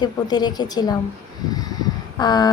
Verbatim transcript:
পুঁতে রেখেছিলাম।